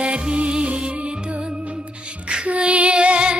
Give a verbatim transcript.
내리던 그의